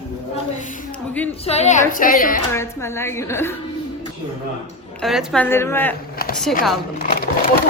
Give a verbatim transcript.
Bugün şöyle şöyle öğretmenler günü. Öğretmenlerime çiçek aldım.